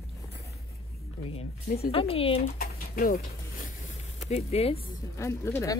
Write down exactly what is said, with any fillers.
Green. This is. I mean, look. Fit this and look at that.